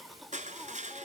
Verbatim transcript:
(no speech)